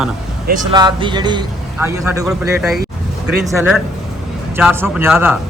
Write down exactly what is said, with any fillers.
ਇਹ ਸਲਾਦ ਦੀ ਜਿਹੜੀ ਆਈ ਹੈ ਸਾਡੇ ਕੋਲ ਪਲੇਟ ਹੈਗੀ ਗ੍ਰੀਨ ਸੈਲਡ ਚਾਰ ਸੌ ਪੰਜਾਹ ਦਾ।